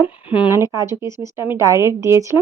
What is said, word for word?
মানে কাজু কিশমিশটা আমি ডাইরেক্ট দিয়েছিলাম।